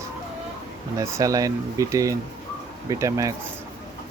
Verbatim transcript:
মানে saline, Britain, বিটাম্যাক্স